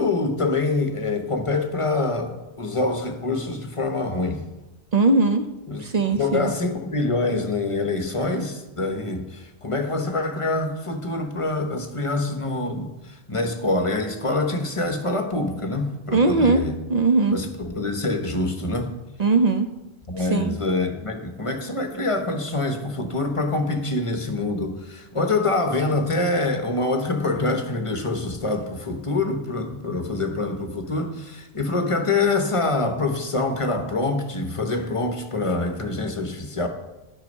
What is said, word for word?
também é, compete para usar os recursos de forma ruim. Uhum. Sim, jogar sim. cinco bilhões em eleições, daí como é que você vai criar futuro para as crianças no, na escola? E a escola tinha que ser a escola pública, né? Para poder, uhum. poder ser justo, né? Uhum. Mas é, como, é que, como é que você vai criar condições para o futuro para competir nesse mundo? Ontem eu estava vendo até uma outra reportagem que me deixou assustado para o futuro, para fazer plano para o futuro, e falou que até essa profissão que era prompt, fazer prompt para inteligência artificial,